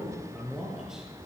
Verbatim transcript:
I'm lost.